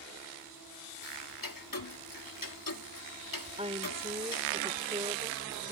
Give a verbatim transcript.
eins, die Pferde.